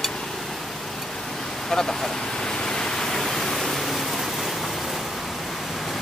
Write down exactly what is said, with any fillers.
腹だ腹。